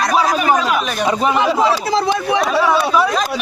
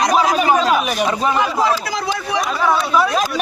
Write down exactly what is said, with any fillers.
আর গোয়ার মধ্যে মারবে আর গোয়ার মধ্যে মারবে